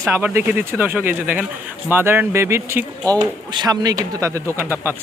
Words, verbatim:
আবার দেখিয়ে দিচ্ছি দর্শক, এই যে দেখেন মাদার অ্যান্ড বেবির ঠিক সামনেই কিন্তু তাদের দোকানটা পাচ্ছে।